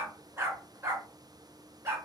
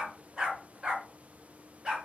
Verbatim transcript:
(no speech)